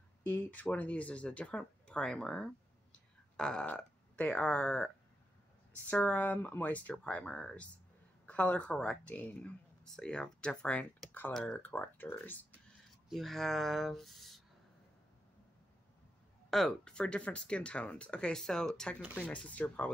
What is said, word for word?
Each one of these is a different primer. Uh, they are serum moisture primers, color correcting. So you have different color correctors. You have, oh, for different skin tones. Okay, so technically my sister probably